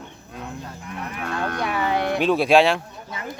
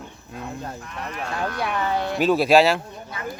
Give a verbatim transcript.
สาวใหญ่สาวใหญ่มีลูกกี่เทื่อยัง